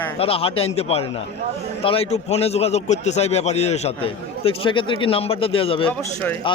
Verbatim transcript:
তারা হাটে আনতে পারে না, তারা একটু ফোনে যোগাযোগ করতে চায় ব্যাপারীদের সাথে, তো সেক্ষেত্রে কি নাম্বারটা দেওয়া যাবে? অবশ্যই।